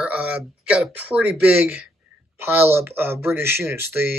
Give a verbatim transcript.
Uh, got a pretty big pile up of British units. The